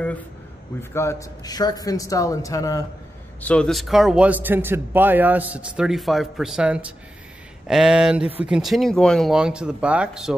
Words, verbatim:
We've got shark fin style antenna. So this car was tinted by us. It's thirty-five percent. And if we continue going along to the back, so